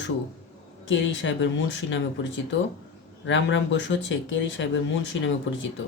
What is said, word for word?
Basu Kerry সাহেবের মুন্সি নামে পরিচিত। রামরাম বসু হচ্ছে কেরি সাহেবের মুন্সি নামে পরিচিত।